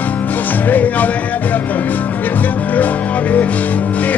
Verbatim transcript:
Och Svea vägen, vilken bra vi